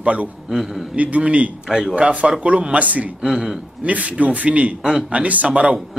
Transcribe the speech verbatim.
balo ni dumuni ka farikolo masiri ni donfini ani samaraw